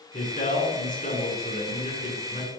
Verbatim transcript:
P K in Istanbul, so that means it's